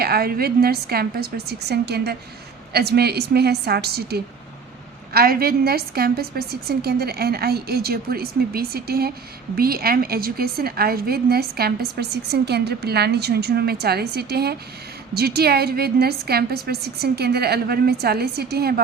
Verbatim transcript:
Ayurveda nurse campus प्रशिक्षण केंद्र अजमेर, इसमें है साठ सीटें। आयुर्वेद नर्स कैंपस प्रशिक्षण केंद्र एन आई ए जयपुर, इसमें बीस सीटें हैं। B M education Ayurveda nurse campus प्रशिक्षण केंद्र पिलानी झुंझुनू में चालीस सीटें हैं। जीटी आयुर्वेद नर्स कैंपस प्रशिक्षण केंद्र अलवर में चालीस सीटें हैं।